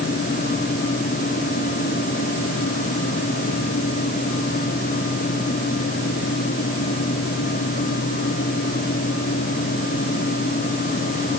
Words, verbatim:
(no speech)